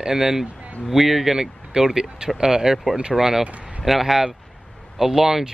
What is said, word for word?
and then we're gonna go to the uh, airport in Toronto, and I'll have a long